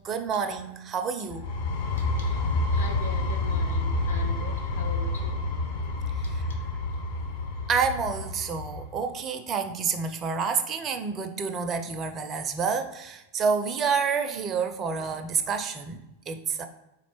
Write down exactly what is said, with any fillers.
Good morning. How are you? Hi there, good morning. I'm good. How about you? I'm also okay. Thank you so much for asking, and good to know that you are well as well. So, we are here for a discussion. It's